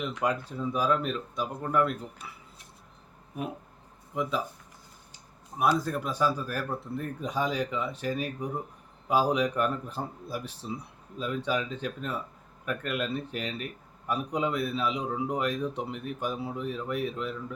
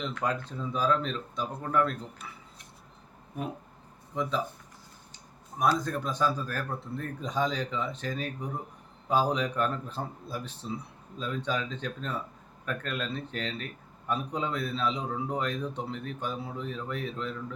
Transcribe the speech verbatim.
పాటించడం ద్వారా మీరు తప్పకుండా మీకు కొంత మానసిక ప్రశాంతత ఏర్పడుతుంది. గ్రహాల యొక్క శని గురు రాహుల యొక్క అనుగ్రహం లభిస్తుంది. లభించాలంటే చెప్పిన ప్రక్రియలన్నీ చేయండి. అనుకూలమైన దినాలు రెండు ఐదు తొమ్మిది పదమూడు ఇరవై ఇరవై రెండు